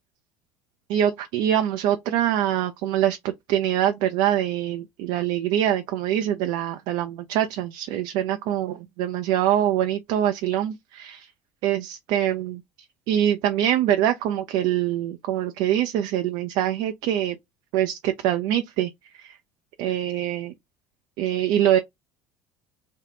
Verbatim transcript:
Y, ot- y digamos, otra, como la espontaneidad, ¿verdad? De, y la alegría, de como dices, de la, de la muchacha. se- Suena como demasiado bonito, vacilón. Este, y también, ¿verdad? Como que el, como lo que dices, el mensaje que, pues, que transmite, eh, eh, y lo